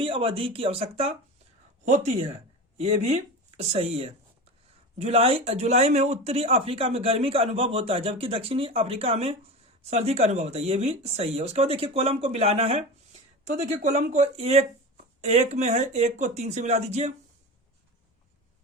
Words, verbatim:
अवधि की आवश्यकता होती है, ये भी सही है। जुलाई जुलाई में उत्तरी अफ्रीका में गर्मी का अनुभव होता है, जबकि दक्षिणी अफ्रीका में सर्दी का अनुभव होता है, ये भी सही है। उसके बाद देखिए कॉलम को मिलाना है, तो देखिए कॉलम को एक एक में है, एक को तीन से मिला दीजिए,